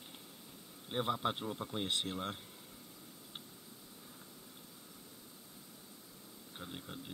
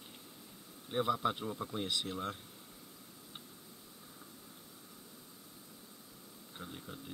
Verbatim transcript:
levar a patroa para conhecer lá. Cadê, cadê?